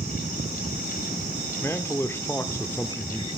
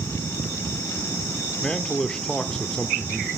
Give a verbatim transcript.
Mantelish talks of something he